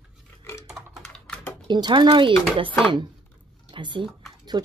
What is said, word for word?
Internally is the same. Can see.